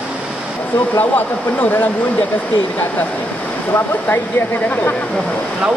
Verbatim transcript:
So pelawak terpenuh dalam gurun dia akan stay dekat atas ni. Sebab apa? Tahi dia akan jatuh. Pelawak